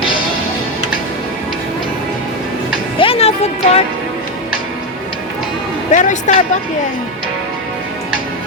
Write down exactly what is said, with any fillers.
Yan o, food court. Pero Starbucks yan.